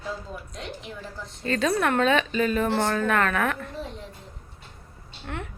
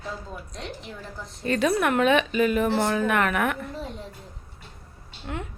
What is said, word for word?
ഇതും നമ്മൾ ലുലു മോളിനാണ്.